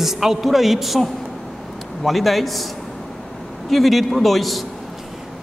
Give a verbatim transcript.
altura y, vale dez, dividido por dois.